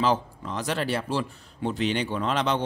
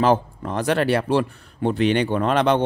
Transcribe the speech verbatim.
màu, nó rất là đẹp luôn. Một vỉ này của nó là bao gồm